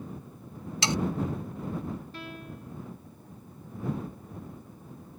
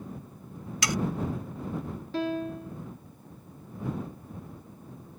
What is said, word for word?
(no speech)